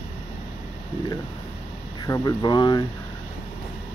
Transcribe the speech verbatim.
Yeah, trumpet vine.